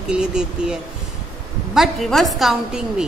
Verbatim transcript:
के लिए देती है, बट रिवर्स काउंटिंग में